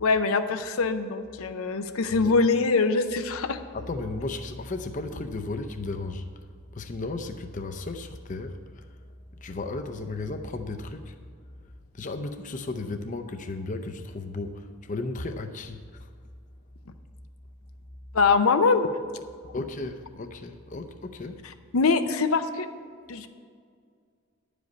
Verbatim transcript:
Ouais, mais il y a personne, donc euh, est-ce que c'est volé? Euh, Je sais pas. Attends, mais moi, je- en fait, c'est pas le truc de voler qui me dérange. Parce qui me dérange, c'est que t'es la seule sur Terre. Tu vas aller dans un magasin prendre des trucs. Déjà, admettons que ce soit des vêtements que tu aimes bien, que tu trouves beaux. Tu vas les montrer à qui? Bah, moi-même. Ok, ok, ok, ok. Mais c'est parce que